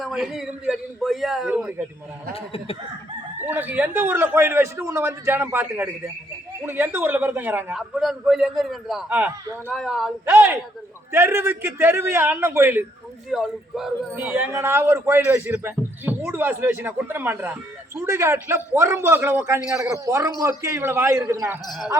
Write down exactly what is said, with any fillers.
உனக்கு எந்த ஊர்ல கோயில் வச்சுட்டு உன்னை வந்து ஜனம் பார்த்து கிடக்குது? உனக்கு எந்த ஊர்ல பிறந்தங்கிறாங்க? அப்படிதான் அந்த கோயில் எங்க இருக்குன்றா? தெருவுக்கு தெருவு அண்ணன் கோயில். நீ எங்கனா ஒரு கோயில் வச்சிருப்பேன், நீ வீடு வாசல் வச்சு நான் குத்தனம் பண்றேன். சுடுகாட்டுல பொறம்போக்கில் உக்காந்து கிடக்குற பொறம்போக்கே இவ்வளவு வாய் இருக்குதுண்ணா.